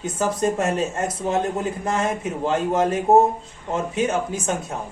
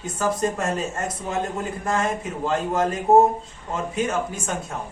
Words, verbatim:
कि सबसे पहले x वाले को लिखना है, फिर y वाले को और फिर अपनी संख्याओं।